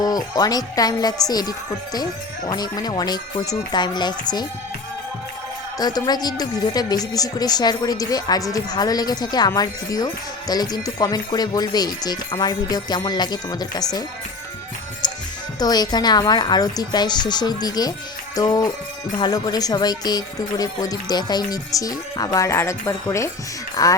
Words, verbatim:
তো অনেক টাইম লাগছে এডিট করতে, অনেক মানে অনেক প্রচুর টাইম লাগছে। তো তোমরা কিন্তু ভিডিওটা বেশি বেশি করে শেয়ার করে দিবে। আর যদি ভালো লেগে থাকে আমার ভিডিও তাহলে কিন্তু কমেন্ট করে বলবেই যে আমার ভিডিও কেমন লাগে তোমাদের কাছে। তো এখানে আমার আরতি প্রায় শেষের দিকে, তো ভালো করে সবাইকে একটু করে প্রদীপ দেখাই নিচ্ছি আবার আরেকবার করে। আর